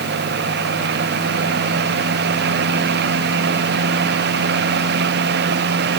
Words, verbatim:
(no speech)